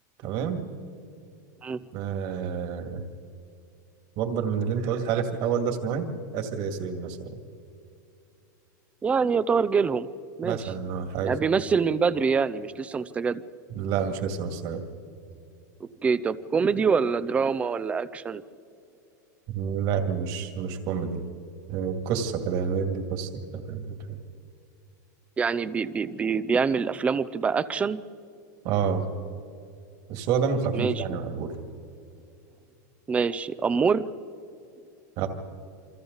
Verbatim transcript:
تمام. مم. آه، واكبر من اللي انت قلت عليه في الاول ده اسمه ايه؟ اسر ياسين مثلا. يعني يعتبر جيلهم. ماشي. مثلا حاجه يعني زي كده. بيمثل من بدري، يعني مش لسه مستجد. لا مش لسه مستوعب. اوكي، طب كوميدي ولا دراما ولا اكشن؟ لا مش مش كوميدي. آه، قصه كده يعني يدي قصه كده. يعني بي بي بي بيعمل افلامه بتبقى اكشن. اه بس هو دمه خفيف يعني ماشي. مقبول. ماشي، امور. اه.